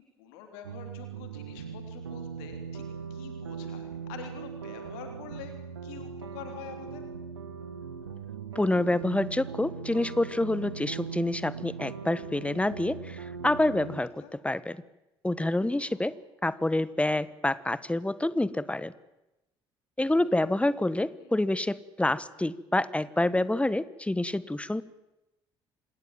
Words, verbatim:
পুনর্ব্যবহারযোগ্য জিনিসপত্র বলতে ঠিক কি বোঝায়? আর এগুলো ব্যবহার করলে কি উপকার হয় আমাদের? পুনর্ব্যবহারযোগ্য জিনিসপত্র হলো যেসব জিনিস আপনি একবার ফেলে না দিয়ে আবার ব্যবহার করতে পারবেন। উদাহরণ হিসেবে কাপড়ের ব্যাগ বা কাচের বোতল নিতে পারেন। এগুলো ব্যবহার করলে পরিবেশে প্লাস্টিক বা একবার ব্যবহারে জিনিসের দূষণ